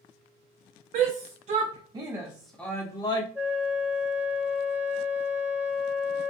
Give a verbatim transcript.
Mister Penis, I'd like...